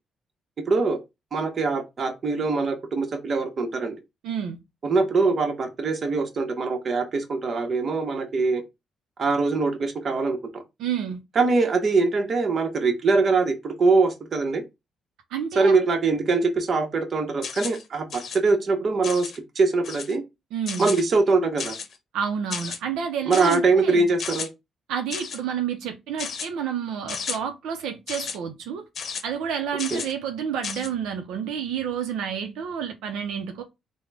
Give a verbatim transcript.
ఇప్పుడు మనకి ఆత్ ఆత్మీయులు, మన కుటుంబ సభ్యులు ఎవరో ఉంటారండి. హ్మ్. ఉన్నప్పుడు వాళ్ళ బర్త్‌డేస్ అవి వస్తుంటాయి. మనం ఒక యాప్ ఏసుకుంటాం. అవేమో మనకి ఆ రోజు నోటిఫికేషన్ కావాలనుకుంటాం. హ్మ్. కానీ అది ఏంటంటే మనకు రెగ్యులర్‌గా రాదు. ఎప్పటికో వస్తది కదండీ! అంటే సరే మీరు నాకు ఎందుకని చెప్పేసి ఆఫ్ పెడుతూ ఉంటారు. కానీ ఆ బర్త్‌డే వచ్చినప్పుడు మనం స్కిప్ చేసినప్పుడు అది హ్మ్. మనం మిస్ అవుతూ ఉంటాం కదా! అవునవును. అంటే మరి అదెలా ఆ అంటే టైంలో మీరేం చేస్తారు? అది ఇప్పుడు మనం మీరు చెప్పినట్టే మనం క్లాక్‌లో సెట్ చేసుకోవచ్చు. అది గూడా ఎలా అంటే ఓకే. రేపొద్దున బర్త్‌డే ఉందనుకోండి, ఈ రోజు నైటు లే పన్నెండుకో